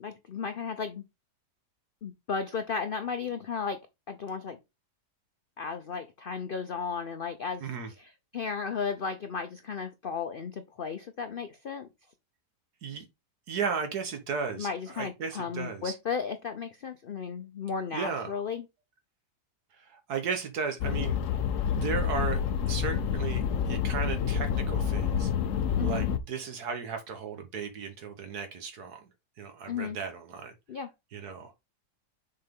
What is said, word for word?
my my friend had like budge with that, and that might even kind of like I don't want to like as like time goes on and like as mm-hmm. parenthood, like it might just kind of fall into place. If that makes sense. Y- yeah, I guess it does. Might just kind I of come it with it, if that makes sense. I mean, more naturally. Yeah. I guess it does. I mean, there are certainly kind of technical things, mm-hmm. like this is how you have to hold a baby until their neck is strong. You know, I mm-hmm. read that online. Yeah. You know,